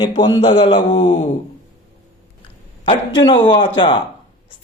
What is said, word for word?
పొందగలవు. అర్జున ఉవాచ